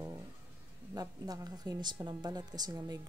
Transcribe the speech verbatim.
nakakakinis pa ng balat kasi nga may